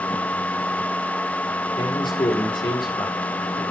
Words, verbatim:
Demonstrating change path.